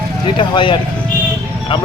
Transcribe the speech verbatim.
যেটা হয় আর কি।